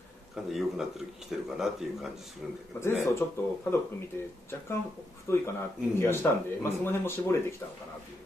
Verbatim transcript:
かなり良くなってきてるかなっていう感じするんだけど、ね、前走ちょっとパドック見て若干太いかなっていう気がしたんで、うん、まあ、その辺も絞れてきたのかなという